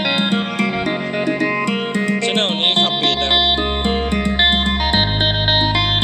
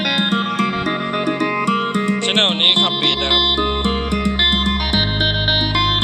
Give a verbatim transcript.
ชแนลนี้ครับปีนะครับ